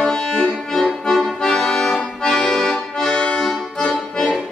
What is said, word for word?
(no speech)